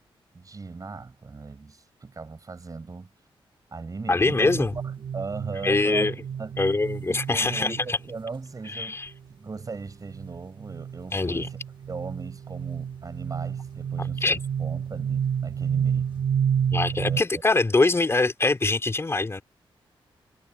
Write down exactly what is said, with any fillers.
de ir na água, né? Eles ficavam fazendo ali Ali mesmo. mesmo? Aham. E... Foi um lugar que eu não sei se eu gostaria de ter de novo. Eu, eu fui Entendi. sem ter homens como animais, depois de um certo ponto ali, naquele meio. Mas É porque, cara, é dois milhões. É, é gente demais, né?